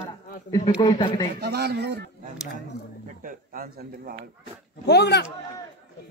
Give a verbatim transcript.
इसमें कोई शक नहीं।